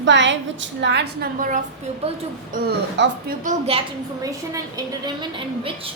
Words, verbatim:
by which large number of people to uh, of people get information and entertainment, and which